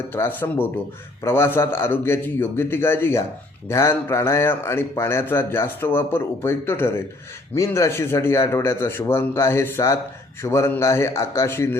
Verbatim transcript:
त्रास संभवतो. प्रवासात आरोग्याची योग्य ती काळजी घ्या. ध्यान, प्राणायाम आणि पाण्याचा जास्त वापर उपयुक्त ठरेल. मीन राशीसाठी या आठवड्याचा शुभ अंक आहे सात. शुभ रंग आहे आकाशी.